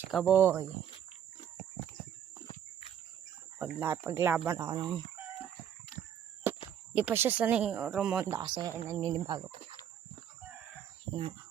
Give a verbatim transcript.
Kaboy. Pagla paglaban ako ng... Di pa siya sanay rumonda kasi naninibago pa. Na.